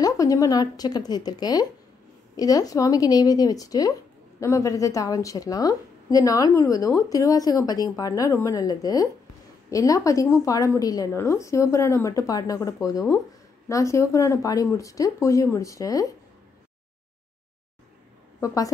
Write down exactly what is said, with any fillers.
கொஞ்சமாக நாட்டு சக்கரை சேர்த்துருக்கேன். இதை சுவாமிக்கு நெய்வேத்தியம் வச்சுட்டு நம்ம விரதத்தை ஆரம்பிச்சிடலாம். இந்த நாள் முழுவதும் திருவாசகம் பதிகம் பாடினா ரொம்ப நல்லது. எல்லா பதிகமும் பாட முடியலனாலும் சிவபுராணம் மட்டும் பாடினா கூட போதும். நான் சிவபுராணம் பாடி முடிச்சுட்டு பூஜை முடிச்சிட்டேன். இப்போ பசங்க